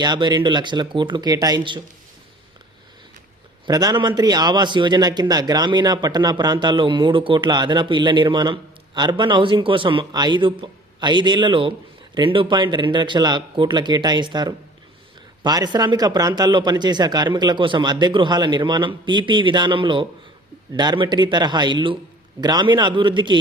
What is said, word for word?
యాభై రెండు లక్షల కోట్లు కేటాయించు. ప్రధానమంత్రి ఆవాస్ యోజన కింద గ్రామీణ పట్టణ ప్రాంతాల్లో మూడు కోట్ల అదనపు ఇళ్ల నిర్మాణం. అర్బన్ హౌసింగ్ కోసం ఐదు ఐదేళ్లలో రెండు పాయింట్ రెండు లక్షల కోట్ల కేటాయిస్తారు. పారిశ్రామిక ప్రాంతాల్లో పనిచేసే కార్మికుల కోసం అద్దె గృహాల నిర్మాణం. పీపీ విధానంలో డార్మెటరీ తరహా ఇల్లు. గ్రామీణ అభివృద్ధికి